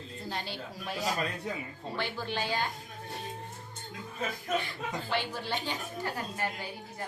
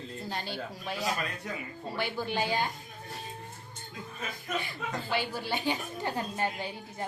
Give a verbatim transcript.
जोंना नै फंबाया फंबाय बोरलाया फंबाय बोरलाया थागोन आरो